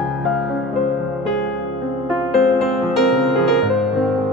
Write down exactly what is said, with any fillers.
(no speech)